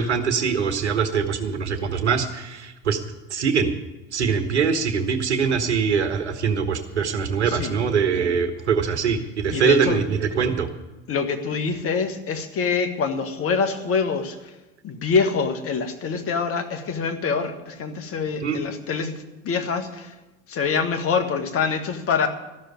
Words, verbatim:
Fantasy o si hablas de pues, no sé cuántos más, pues siguen, siguen en pie, siguen, siguen así haciendo pues, versiones nuevas, sí. ¿no? De juegos así. Y de y Zelda de hecho, ni, ni te cuento. Lo que tú dices es que cuando juegas juegos viejos en las teles de ahora es que se ven peor. Es que antes se ve, mm. en las teles viejas se veían mejor porque estaban hechos para